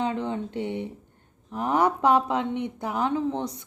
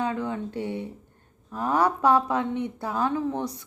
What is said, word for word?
అంటే ఆ పాపాన్ని తాను మోసు